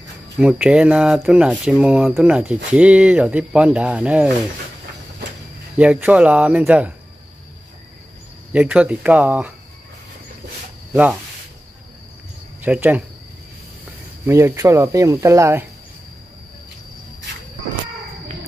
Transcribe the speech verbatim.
một chế nó tôi nào chỉ mua tôi nào chỉ chỉ rồi thì bón đá nữa giờ cho là mình giờ giờ cho thì có là sợ chân bây giờ cho là bây giờ một tala